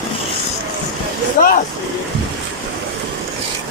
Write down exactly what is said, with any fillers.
Yes!